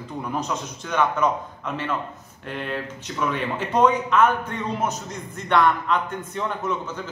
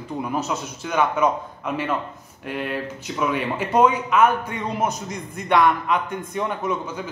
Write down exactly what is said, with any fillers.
non so se succederà, però almeno eh, ci proveremo. E poi altri rumor su di Zidane, attenzione a quello che potrebbe